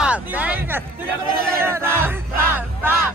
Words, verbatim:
Venga.